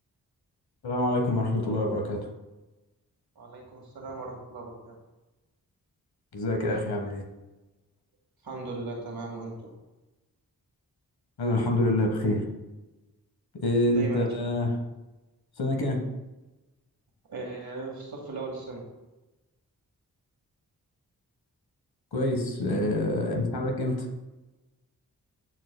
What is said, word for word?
السلام عليكم ورحمة الله وبركاته. وعليكم السلام ورحمة الله وبركاته. ازيك يا أخي، عامل ايه؟ الحمد لله تمام، وانت؟ أنا الحمد لله بخير. إيه أنت دايما. سنة كام؟ آه، في الصف الأول الثانوي. كويس. آه، امتحانك امتى؟